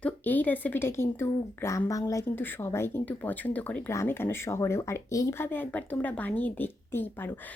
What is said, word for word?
তো এই রেসিপিটা কিন্তু গ্রাম বাংলায় কিন্তু সবাই কিন্তু পছন্দ করে, গ্রামে কেন শহরেও। আর এইভাবে একবার তোমরা বানিয়ে দেখতেই পারো,